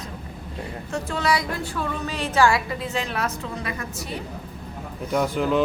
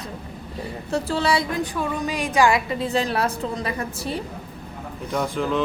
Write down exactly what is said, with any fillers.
তো চলে আসবেন শোরুমে। এই যে আরেকটা ডিজাইন লাস্ট ওয়ান দেখাচ্ছি, এটা আসলে